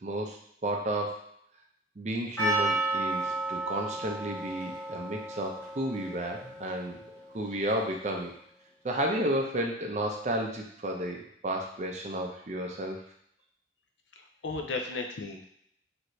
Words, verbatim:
Most part of being human is to constantly be a mix of who we were and who we are becoming. So have you ever felt nostalgic for the past version of yourself? Oh, definitely.